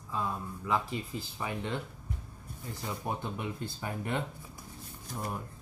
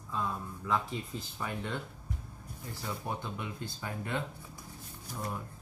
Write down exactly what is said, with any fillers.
um, Lucky Fish Finder. It's a portable fish finder. So